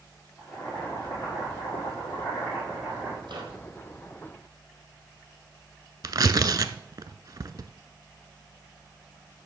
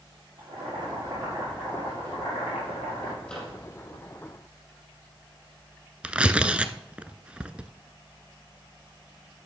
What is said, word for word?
(no speech)